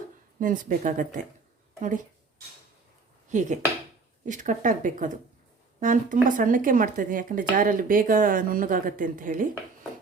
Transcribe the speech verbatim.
ನೆನೆಸ್ಬೇಕಾಗತ್ತೆ ನೋಡಿ. ಹೀಗೆ ಇಷ್ಟು ಕಟ್ಟಾಗಬೇಕು ಅದು. ನಾನು ತುಂಬ ಸಣ್ಣಕ್ಕೆ ಮಾಡ್ತಾಯಿದ್ದೀನಿ, ಯಾಕಂದರೆ ಜಾರಲ್ಲಿ ಬೇಗ ನುಣ್ಣಗಾಗತ್ತೆ ಅಂತ ಹೇಳಿ.